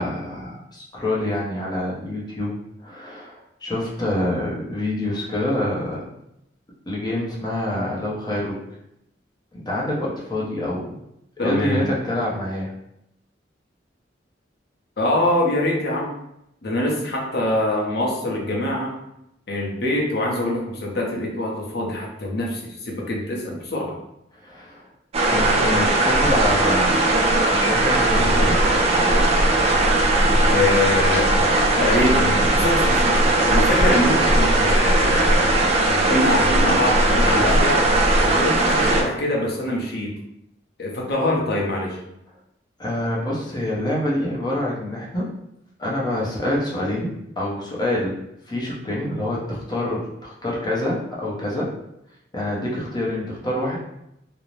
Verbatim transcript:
سكرول يعني على اليوتيوب، شفت فيديوز كده لجيم اسمها لو خيروك. انت عندك وقت فاضي او ايه امكانياتك تمام. تلعب معايا؟ اه يا ريت يا عم. ده انا لسه حتى موصل الجماعه البيت، وعايز اقول لك مصدقت لقيت وقت فاضي حتى لنفسي. سيبك انت اسال بسرعه. كنت بتحب تلعب شوتر مسلسل؟ آه تقريبا مسلسل. انا فاكر ان انت كنت كنا قاعدين مع بعض في المره اللي قبلها وقلت حاجه شبه كده بس انا مشيت. فكرها لي طيب معلش. آه بص، هي اللعبة دي عبارة عن إن إحنا أنا بسألك سؤالين أو سؤال فيه شقين، اللي هو تختار تختار كذا أو كذا. يعني أديك اختيارين، تختار واحد